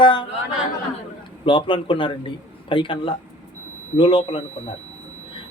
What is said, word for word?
లోపల అనుకున్నారండి, పైకల్లా లోపల అనుకున్నారు.